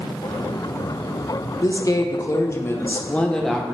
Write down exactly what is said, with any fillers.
This gave the clergyman a splendid opportunity